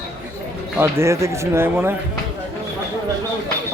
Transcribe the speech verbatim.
আর দেহেতে কিছু নেই মনে হয়।